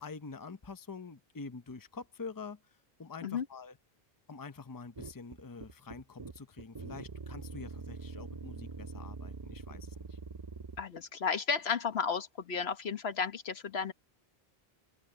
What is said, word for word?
eigene Anpassung eben durch Kopfhörer, um einfach Mhm. mal um einfach mal 'n bisschen, äh, freien Kopf zu kriegen. Vielleicht kannst du ja tatsächlich auch mit Musik besser arbeiten, ich weiß es nicht. Alles klar. Ich werde es einfach mal ausprobieren. Auf jeden Fall danke ich dir für deine